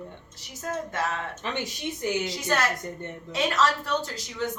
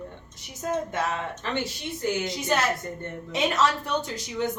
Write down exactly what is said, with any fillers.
She said that. I mean, she said. She said. She said that. But in Unfiltered, she was